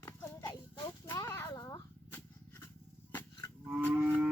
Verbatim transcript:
คนไก่ตกแล้วเหรอ